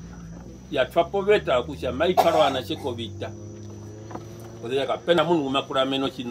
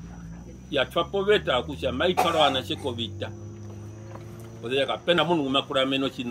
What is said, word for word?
yatwa poveta kusha maitwaro anasheko vita. Odea kapena munu umakura meno chino.